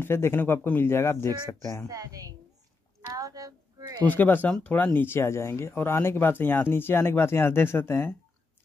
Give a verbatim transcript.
फिर देखने को आपको मिल जाएगा, आप देख सकते हैं। तो उसके बाद से हम थोड़ा नीचे आ जाएंगे और आने के बाद से यहाँ नीचे आने के बाद यहाँ देख सकते हैं